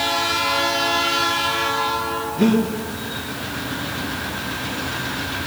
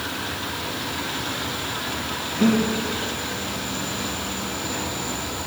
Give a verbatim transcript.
Luke.